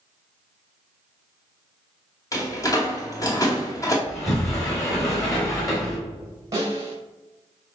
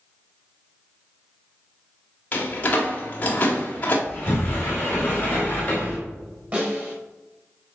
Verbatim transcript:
(no speech)